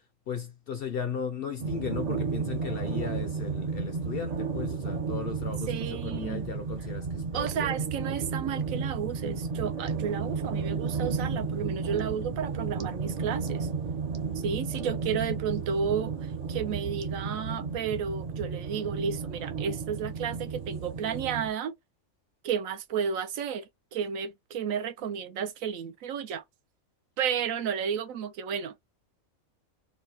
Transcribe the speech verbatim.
pues entonces ya no, no distinguen, ¿no? Porque piensan que la I A es el, el estudiante, pues, o sea, todos los trabajos que hizo con I A Sí. ya lo consideras que es O sea, propio. es que no está mal que la uses. Yo, ah, yo la uso, a mí me gusta usarla, por lo menos yo la uso para programar mis clases. Sí, si yo quiero de pronto que me diga, pero yo le digo, listo, mira, esta es la clase que tengo planeada, ¿qué más puedo hacer? ¿Qué me, qué me recomiendas que le incluya? Pero no le digo como que, bueno,